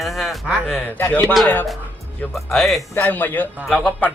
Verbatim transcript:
นะฮะเชื้อบ้าเชื้อบ้าเอ้ยได้มาเยอะเราก็ปั่น